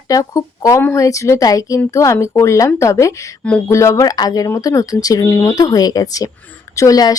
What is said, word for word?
খুব কম হয়েছিল তাই কিন্তু আমি করলাম, তবে মুখগুলো আবার আগের মতো নতুন চিরুনির মতো হয়ে গেছে। চলে আস